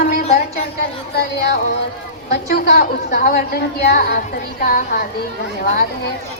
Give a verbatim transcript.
में बढ़ चढ़कर हिस्सा लिया और बच्चों का उत्साहवर्धन किया। आप सभी का हार्दिक धन्यवाद है।